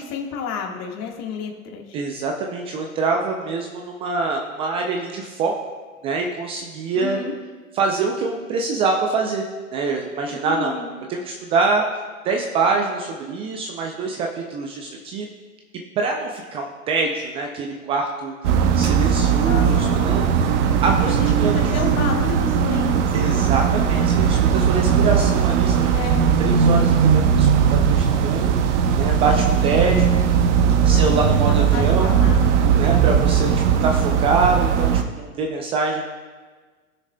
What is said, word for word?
sem palavras, né, sem letras. Exatamente, eu entrava mesmo numa numa área ali de foco, né, e conseguia Uhum. fazer o que eu precisava fazer, né, imaginar: "Não, eu tenho que estudar dez páginas sobre isso, mais dois capítulos disso aqui", e pra não ficar um tédio, né, aquele quarto silencioso, né, a música de plano exatamente, você escuta a sua respiração ali, você fica três horas escutando, estudando, né, bate um tédio, celular no modo avião, né, pra você, tipo, estar focado, então, tipo, não ver mensagem.